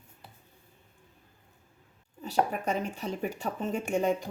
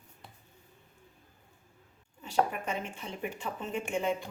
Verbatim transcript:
अशा प्रकारे मी थालीपीठ थापून घेतलेलं आहे.